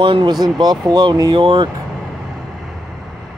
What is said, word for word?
One was in Buffalo, New York.